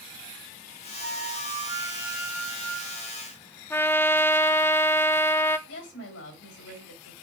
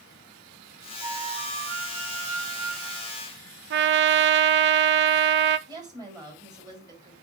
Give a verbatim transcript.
Yes, my love, Miss Elizabeth